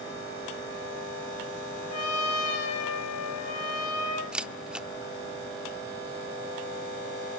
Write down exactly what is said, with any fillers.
(no speech)